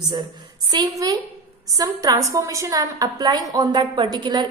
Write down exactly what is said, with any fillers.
user. Same way, some transformation I am applying on that particular